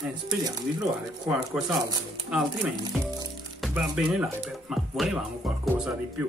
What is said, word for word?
e speriamo di trovare qualcos'altro, altrimenti va bene l'Hyper, ma volevamo qualcosa di più.